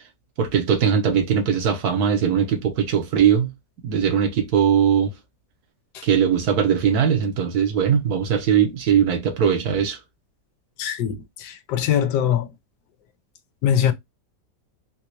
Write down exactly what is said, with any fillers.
porque el Tottenham también tiene pues esa fama de ser un equipo pecho frío, de ser un equipo que le gusta perder finales. Entonces, bueno, vamos a ver si, si el United aprovecha eso. Sí. Por cierto, mencioné